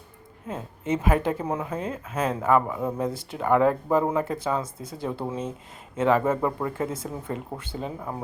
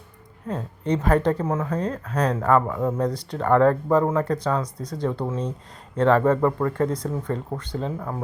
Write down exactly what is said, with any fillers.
হ্যাঁ, এই ভাইটাকে মনে হয় হ্যাঁ ম্যাজিস্ট্রেট আর একবার ওনাকে চান্স দিয়েছে, যেহেতু উনি এর আগেও একবার পরীক্ষা দিয়েছিলেন, ফেল করছিলেন। আমরা